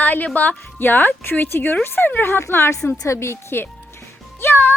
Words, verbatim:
galiba. Ya küveti görürsen rahatlarsın tabii ki. Ya